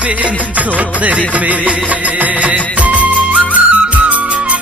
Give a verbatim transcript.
சோதரிப்பேன்